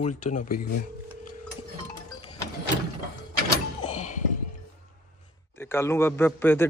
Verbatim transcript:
Multo na ba yun? ਤੇ ਕੱਲ ਨੂੰ ਬਾਬੇ ਆਪੇ ਤੇ